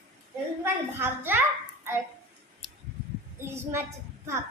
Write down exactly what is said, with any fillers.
ভাজা আর ইলিশ মাছের ভাত।